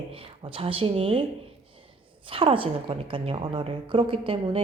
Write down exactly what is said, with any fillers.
자신이 사라지는 거니까요, 언어를. 그렇기 때문에